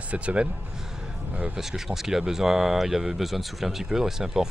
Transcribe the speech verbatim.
cette semaine, euh, parce que je pense qu'il a besoin, il avait besoin de souffler un petit peu, de rester un peu en